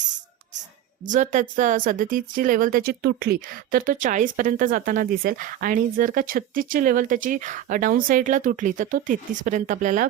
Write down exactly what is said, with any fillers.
जर त्याचा सदतीसची लेवल त्याची तुटली तर तो चाळीसपर्यंत जाताना दिसेल आणि जर का छत्तीसची लेवल त्याची डाऊन साईडला तुटली तर तो तेहतीसपर्यंत आपल्याला